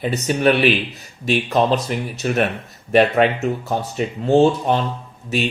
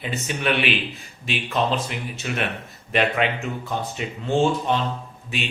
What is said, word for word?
And similarly, the commerce wing children, they are trying to concentrate more on the